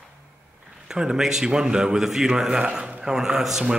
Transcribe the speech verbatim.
Kind of makes you wonder, with a view like that, how on earth somewhere